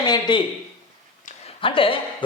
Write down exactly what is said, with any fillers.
ఏంటి అంటే